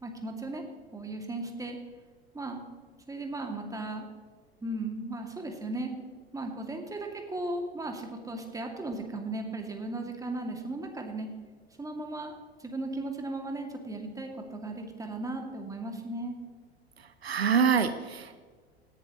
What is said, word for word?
まあ、気持ちをねこう優先して、まあそれでまあまたうんまあそうですよね、まあ午前中だけこうまあ仕事をして後の時間もねやっぱり自分の時間なんで、その中でねそのまま自分の気持ちのままねちょっとやりたいことができたらなって思いますね。はい。